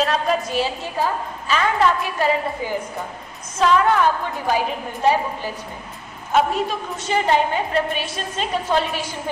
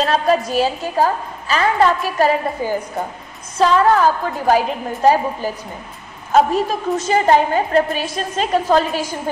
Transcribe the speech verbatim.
आपका जेएनके का एंड आपके करंट अफेयर्स का सारा आपको डिवाइडेड मिलता है बुकलेट्स में। अभी तो क्रूशियल टाइम है प्रिपरेशन से कंसोलिडेशन